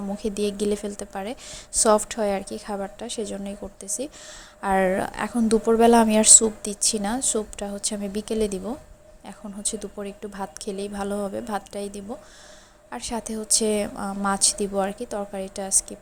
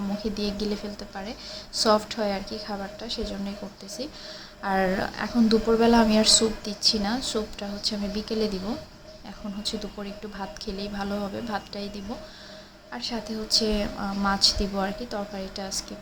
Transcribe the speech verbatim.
মুখে দিয়ে গিলে ফেলতে পারে, সফট হয় আর কি খাবারটা, সেজন্যই করতেছি। আর এখন দুপুরবেলা আমি আর স্যুপ দিচ্ছি না, স্যুপটা হচ্ছে আমি বিকেলে দিব। এখন হচ্ছে দুপুরে একটু ভাত খেলেই ভালো হবে, ভাতটাই দিব। আর সাথে হচ্ছে মাছ দিব আর কি, তরকারিটা স্কিপ